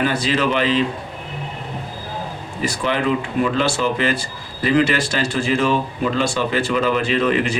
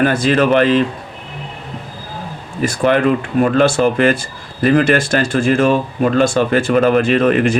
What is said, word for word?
minus zero by square root modulus of h, limit h tends to zero, modulus of h बराबर zero,